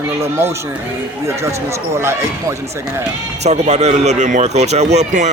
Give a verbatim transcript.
A little emotion, and we adjusted the score like eight points in the second half. Talk about that a little bit more, Coach. At what point